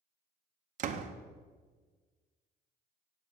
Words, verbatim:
(no speech)